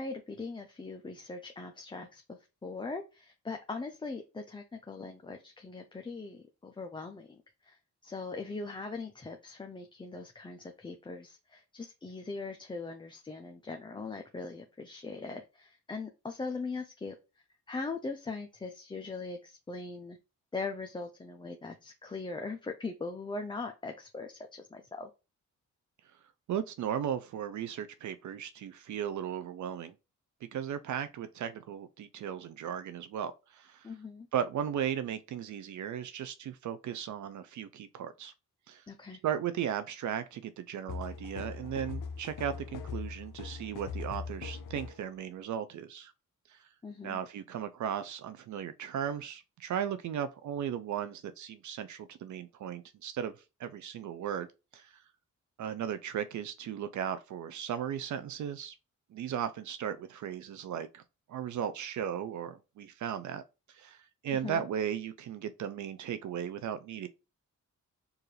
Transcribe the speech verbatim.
tried reading a few research abstracts before, but honestly, the technical language can get pretty overwhelming. So, if you have any tips for making those kinds of papers just easier to understand in general, I'd really appreciate it. And also, let me ask you, how do scientists usually explain their results in a way that's clear for people who are not experts, such as myself? Well, it's normal for research papers to feel a little overwhelming because they're packed with technical details and jargon as well. Hmm. But one way to make things easier is just to focus on a few key parts. Okay. Start with the abstract to get the general idea, and then check out the conclusion to see what the authors think their main result is. Hmm. Now, if you come across unfamiliar terms, try looking up only the ones that seem central to the main point instead of every single word. Another trick is to look out for summary sentences. These often start with phrases like, our results show, or we found that. And Hmm. that way you can get the main takeaway without needing.